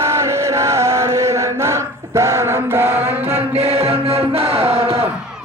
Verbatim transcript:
தானம் தானம் நன்னே நன்னா